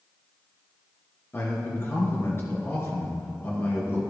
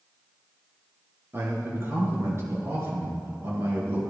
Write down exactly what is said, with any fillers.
I have been complimented often on my ability